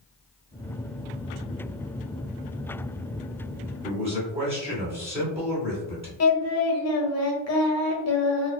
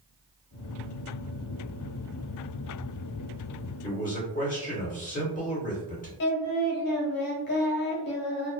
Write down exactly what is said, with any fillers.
It was a question of simple arithmetic.